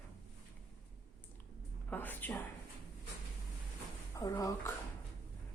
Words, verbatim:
Basça, Prag,